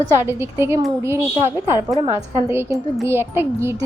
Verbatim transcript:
চারিদিক থেকে মুড়িয়ে নিতে হবে, তারপরে মাঝখান থেকে কিন্তু দিয়ে একটা গিট